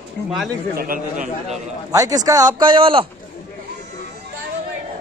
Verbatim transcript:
मालिक से भाई किसका है आपका ये वाला?